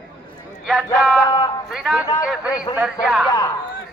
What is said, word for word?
याचा श्रीनाथ केसरी सर्जा